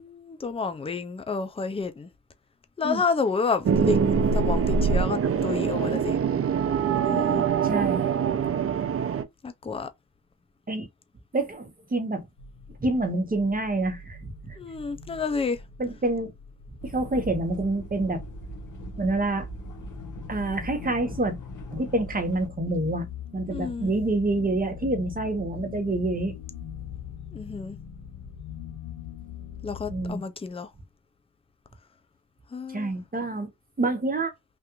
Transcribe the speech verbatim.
ตัวหมองลิงเออเคยเห็นแล้วถ้าสมมติแบบลิงสมองติดเชื้อก็ตัวลีโอแล้วสิใช่น่ากลัวแล้วกินแบบกินเหมือนมันกินง่ายนะอืมนั่นแหละสิมันเป็นที่เขาเคยเห็นนะมันจะเป็นแบบเหมือนเวลาอ่าคล้ายๆส่วนที่เป็นไขมันของหมูอ่ะมันจะแบบยืดยืดยืดยืดที่อยู่ในไส้หมูมันจะยืดยืดอือฮึแล้วก็เอามากินเหรอใช่ก็บางที